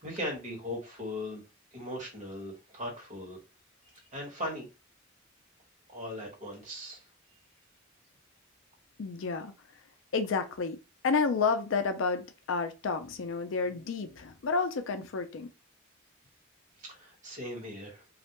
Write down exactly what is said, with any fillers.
We can be hopeful, emotional, thoughtful, and funny all at once. Yeah, exactly. And I love that about our talks, you know, they're deep but also comforting. Same here.